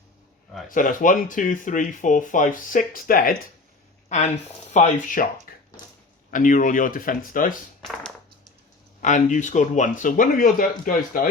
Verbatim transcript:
Right. So that's one, two, three, four, five, six dead, and five shock. And you roll your defense dice. And you scored one. So one of your guys died.